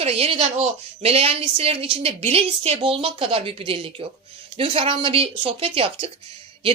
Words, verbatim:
sonra yeniden o meleyen listelerin içinde bile isteye boğulmak kadar büyük bir delilik yok. Dün Ferhan'la bir sohbet yaptık.